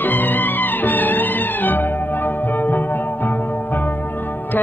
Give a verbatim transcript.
(no speech)